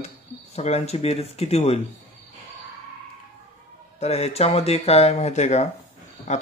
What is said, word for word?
सगळ्यांची बेरीज किती होईल? तर ह्याच्यामध्ये काय माहिती आहे का,